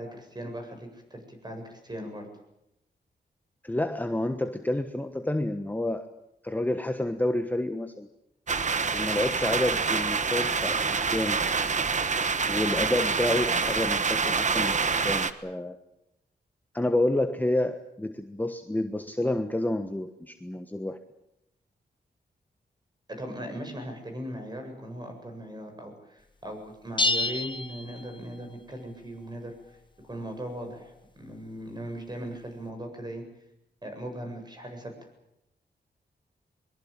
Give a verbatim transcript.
كريستيانو بقى خليك في الترتيب بعد كريستيانو برضه. لا ما هو انت بتتكلم في نقطه تانية، ان هو الراجل حسم الدوري لفريقه مثلا وما لعبش عدد الماتشات بتاع كريستيانو والاداء بتاعه قرب يكون احسن من كريستيانو. فانا بقول لك هي بتتبص بيتبص لها من كذا منظور مش من منظور واحد. طب ماشي، ما احنا محتاجين معيار يكون هو اكبر معيار او او معيارين نقدر نقدر نتكلم فيهم، نقدر يكون الموضوع واضح، انما مش دايما نخلي الموضوع كده ايه مبهم، مفيش حاجه ثابته.